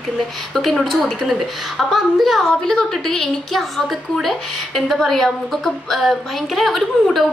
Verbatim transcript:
ഇതൊക്കെ എന്നോട് ചോദിക്കുന്നുണ്ട്. അപ്പം അന്ന് രാവിലെ തൊട്ടിട്ട് എനിക്ക് ആകെ കൂടെ എന്താ പറയുക മുഖമൊക്കെ ഭയങ്കര ഒരു മൂഡ് ഔട്ട്